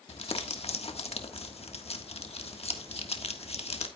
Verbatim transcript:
(no speech)